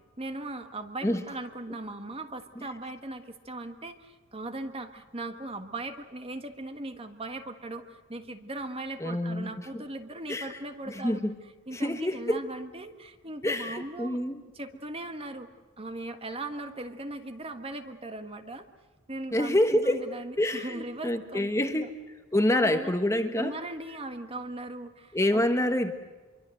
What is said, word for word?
నేను ఆ అబ్బాయి పుట్టాలనుకుంటున్నా మా అమ్మ. ఫస్ట్ అబ్బాయి అయితే నాకిష్టం అంటే, కాదంట. నాకు అబ్బాయే పుట్టి ఏం చెప్పిందంటే, "నీకు అబ్బాయే పుట్టడు. నీకు ఇద్దరు అమ్మాయిలే పుడతారు. నా హ్మ్. కూతుర్లిద్దరూ నీ కడుపునే పుడతారు." ఇంకంటే ఎలాగంటే, ఇంక వామ్మో! హ్మ్. చెప్తూనే ఉన్నారు. ఆమె ఎలా అన్నారో తెలీదు కానీ, నాకిద్దరు అబ్బాయిలే పుట్టారనమాట. నేనింక అనుకుంటూ ఉండేదాన్ని. Reverse okay. కంప్లీట్‌గా. ఉన్నారా ఎలా ఇప్పుడు గూడా ఇంకా? ఉన్నారండి. ఆమె ఇంకా ఉన్నారు. అయితే ఏమన్నారు?